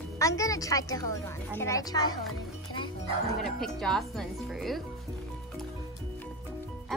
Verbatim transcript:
I'm gonna try to hold on. I'm Can I try holding? Can I? I'm gonna pick Jocelyn's fruit.